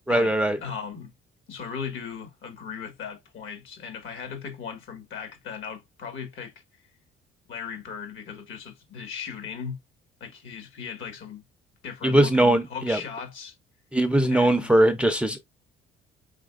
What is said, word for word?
Right, right, right. Um, so I really do agree with that point. And if I had to pick one from back then, I would probably pick Larry Bird because of just of his shooting. Like he's he had like some different. He was known. Hook yeah. shots. He was known for just his